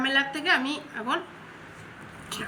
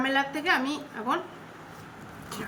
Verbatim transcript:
ঝামেলার থেকে আমি এখন